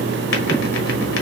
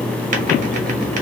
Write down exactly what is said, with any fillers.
(no speech)